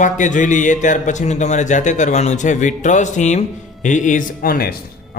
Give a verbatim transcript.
વાક્ય જોઈ લઈએ ત્યાર પછીનું તમારે જાતે કરવાનું છે. વી trust him, he is honest.